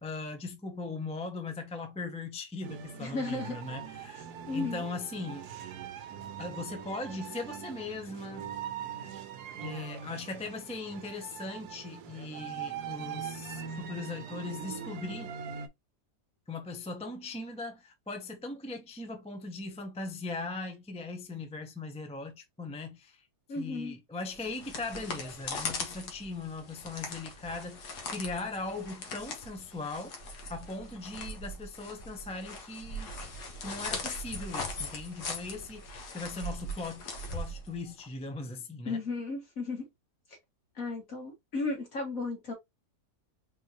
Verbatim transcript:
uh, desculpa o modo, mas aquela pervertida que está no livro, né? Então, assim, você pode ser você mesma. É, acho que até vai ser interessante e os futuros leitores descobrir que uma pessoa tão tímida pode ser tão criativa a ponto de fantasiar e criar esse universo mais erótico, né? Que uhum. Eu acho que é aí que tá a beleza, né? Uma pessoa tímida, uma pessoa mais delicada, criar algo tão sensual a ponto de das pessoas pensarem que não era possível isso, entende? Então esse vai ser o nosso plot, plot twist, digamos assim, né? Uhum. Ah, então tá bom, então.